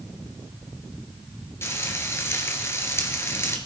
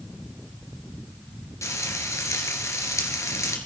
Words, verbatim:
(no speech)